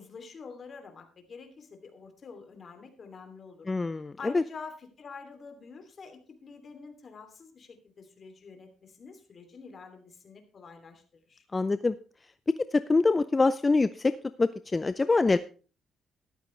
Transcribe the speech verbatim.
Uzlaşı yolları aramak ve gerekirse bir orta yol önermek önemli olur. Hımm, evet. Ayrıca fikir ayrılığı büyürse ekip liderinin tarafsız bir şekilde süreci yönetmesini sürecin ilerlemesini kolaylaştırır. Anladım. Peki takımda motivasyonu yüksek tutmak için acaba ne